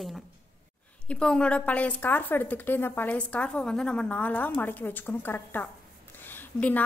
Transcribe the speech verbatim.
செய்யணும். இப்போ உங்களோட பழைய ஸ்கார்ஃப் எடுத்துக்கிட்டு இந்த பழைய ஸ்கார்ஃபை வந்து நம்ம நாலாக மடக்கி வச்சுக்கணும். கரெக்டாக இப்படி